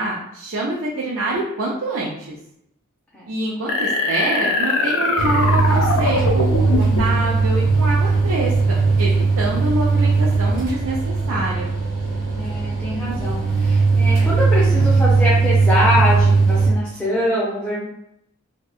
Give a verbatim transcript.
Ah, chame o veterinário quanto antes. É. E enquanto espera, mantenha o animal em um local seco, confortável e com água fresca, evitando movimentação desnecessária. É, tem razão. É, quando eu preciso fazer a pesagem, vacinação, ver